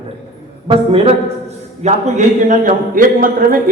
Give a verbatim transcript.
बस मेरा आपको यही कहना है कि हम एक मंत्र में